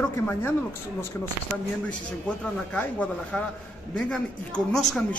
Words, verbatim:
Espero que mañana los, los que nos están viendo y si se encuentran acá en Guadalajara, vengan y conozcan mi